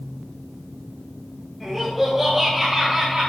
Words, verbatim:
(no speech)